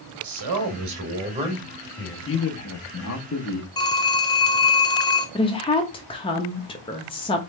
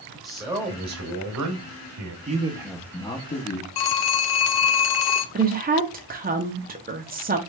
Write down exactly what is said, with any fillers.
So, Mister Waldron, he would have not believed. But it had to come to Earth somehow.